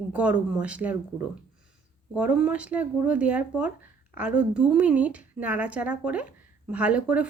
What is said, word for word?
গরম মশলার গুঁড়ো। গরম মশলার গুঁড়ো দেওয়ার পর আরও দু মিনিট নাড়াচাড়া করে ভালো করে